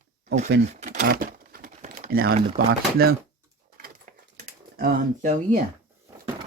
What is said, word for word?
open up and out of the box though. Um, so yeah,